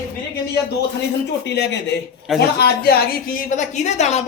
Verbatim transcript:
ਵੀਰੇ ਕਹਿੰਦੀ ਯਾਰ ਦੋ ਥਣੀ ਸਾਨੂੰ ਝੋਟੀ ਲੈ ਕੇ ਦੇ। ਹੁਣ ਅੱਜ ਆ ਗਈ ਕੀ ਪਤਾ ਕਿਹਦੇ ਦਾਣਾ